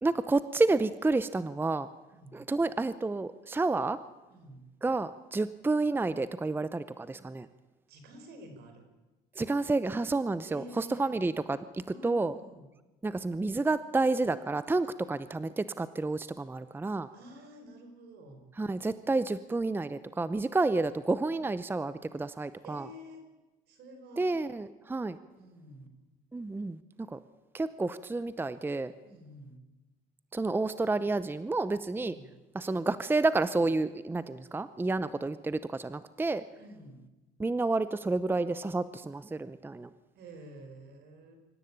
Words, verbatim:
なんかこっちでびっくりしたのは、とえっと、シャワーがじゅっぷん以内でとか言われたりとかですかね。時間制限がある。時間制限、あ、そうなんですよ。ホストファミリーとか行くと、なんかその水が大事だからタンクとかに溜めて使ってるお家とかもあるから、ああ、なるほど。はい、絶対じゅっぷん以内でとか、短い家だとごふん以内でシャワー浴びてくださいとか。それは、で、はい、うんうん、なんか結構普通みたいで、そのオーストラリア人も別にあその学生だからそういうなんていうんですか、嫌なこと言ってるとかじゃなくて、みんな割とそれぐらいでささっと済ませるみたいな。